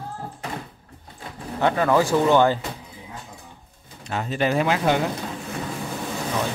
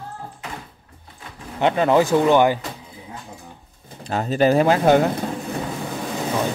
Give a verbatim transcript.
Hết nó nổi xu luôn rồi. À, dưới đây thấy mát hơn á. Rồi.